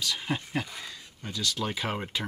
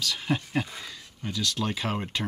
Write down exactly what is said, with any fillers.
I just like how it turned